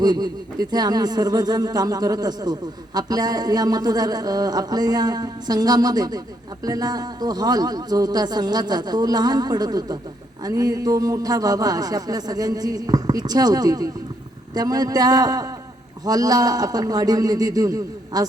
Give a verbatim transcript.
होईल तिथे आम्ही सर्वजण काम करत असतो। आपल्या या मतदार आपल्या या संघामध्ये आपल्याला तो हॉल जो होता संघाचा तो लहान पडत होता आणि तो मोठा व्हावा अशी आपल्या सगळ्यांची इच्छा होती। त्यामुळे त्या हॉलला आपण वाढीव निधी देऊन आज